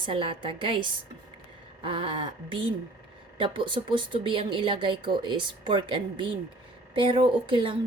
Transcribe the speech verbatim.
sa lata, guys. Uh, bean. Dapo, supposed to be ang ilagay ko is pork and bean. Pero okay lang